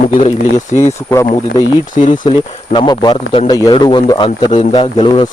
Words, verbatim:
ಮುಗಿದರೆ ಇಲ್ಲಿಗೆ ಸೀರೀಸ್ ಕೂಡ ಮುಗಿದಿದೆ. ಈ ಸೀರೀಸ್ ಅಲ್ಲಿ ನಮ್ಮ ಭಾರತ ತಂಡ ಎರಡು ಒಂದು ಅಂತರದಿಂದ ಗೆಲುವು